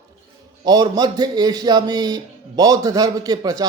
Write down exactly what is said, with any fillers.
और मध्य एशिया में बौद्ध धर्म के प्रचार